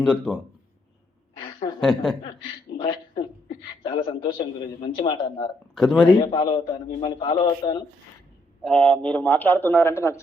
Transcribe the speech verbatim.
హిందుత్వం. చాలా సంతోషం గురుజీ, మంచి మాట అన్నారు కదా. మరి ఫాలో అవుతాను, మిమ్మల్ని ఫాలో అవుతాను. మీరు మాట్లాడుతున్నారంటే నాకు